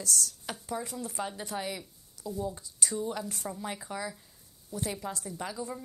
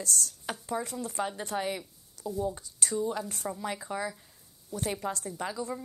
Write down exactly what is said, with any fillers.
Apart from the fact that I walked to and from my car with a plastic bag over